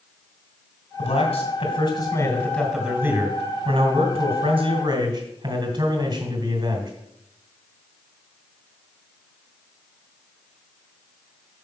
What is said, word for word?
The blacks, at first dismayed at the death of their leader, were now worked to a frenzy of rage and a determination to be avenged.